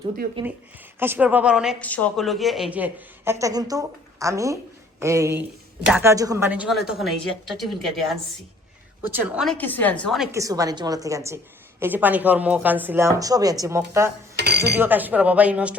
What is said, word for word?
যদিও কিনি। কাশিকর বাবার অনেক শখ হলো গিয়ে এই যে একটা, কিন্তু আমি এই ঢাকা যখন বাণিজ্য মেলায় তখন এই যে একটা টিফিন কেটে আনছি, বুঝছেন, অনেক কিছু আনছি, অনেক কিছু বাণিজ্য মেলা থেকে আনছি। এই যে পানি খাওয়ার মগ আনছিলাম, সবই আনছি। মগটা যদিও কাশিকর বাবাই নষ্ট